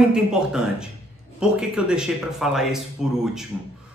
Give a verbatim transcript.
Muito importante. Por que que eu deixei para falar isso por último?